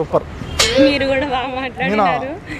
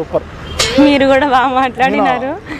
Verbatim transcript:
మీరు కూడా బాగా మాట్లాడినారు.